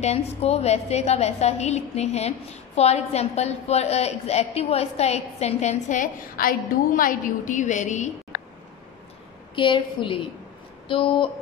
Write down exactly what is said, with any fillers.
Sentence को वैसे का वैसा ही लिखते हैं। For example, for active voice का एक सेंटेंस है, I do my duty very carefully. तो